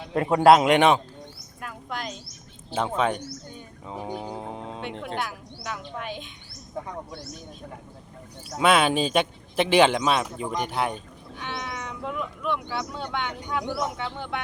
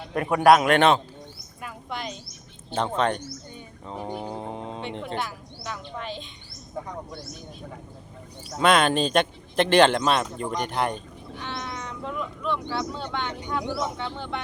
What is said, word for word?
เป็นคนดังเลยเนาะดังไฟดังไฟอ๋อเป็นคนดังดังไฟมานี่จักจักเดือนแล้วมาอยู่ประเทศไทยอ่าบ่ร่วมกับเมื่อบ้านถ้าบ่ร่วมกับเมื่อบ้าน